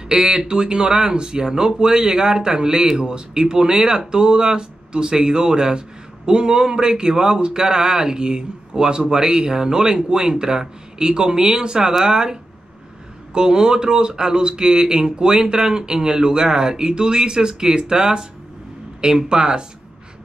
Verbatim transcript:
eh, tu ignorancia no puede llegar tan lejos y poner a todas tus seguidoras. Un hombre que va a buscar a alguien o a su pareja no la encuentra y comienza a dar con otros a los que encuentran en el lugar, y tú dices que estás en paz.